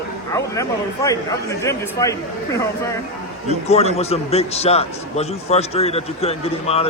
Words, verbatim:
I was that motherfucker fighting. I was in the gym just fighting. You know what I'm saying? You Courtney with some big shots. Was you frustrated that you couldn't get him out of